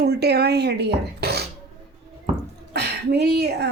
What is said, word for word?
उल्टे आए हैं डियर। मेरी